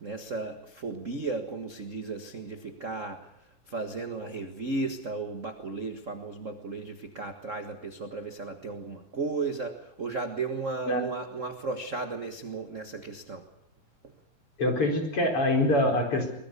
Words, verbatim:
nessa fobia, como se diz assim, de ficar fazendo a revista, o baculejo, o famoso baculejo, de ficar atrás da pessoa para ver se ela tem alguma coisa, ou já deu uma, é. uma, uma afrouxada nesse, nessa questão? Eu acredito que ainda a questão